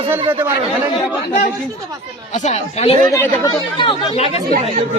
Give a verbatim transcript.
যেতে পারবে। আচ্ছা